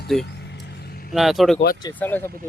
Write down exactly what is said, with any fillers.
અને થોડીક વાતચીત ચાલે છે બધું